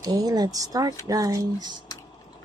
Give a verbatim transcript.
Okay, let's start, guys.